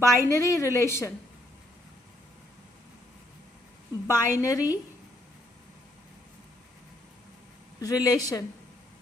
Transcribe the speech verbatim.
binary relation, binary relation